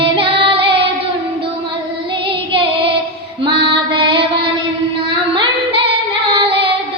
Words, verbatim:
ಮ್ಯಾಲೆ ದುಂಡು ಮಲ್ಲಿಗೆ ಮಾದೇವ ನಿನ್ನ ಮಂಡೆ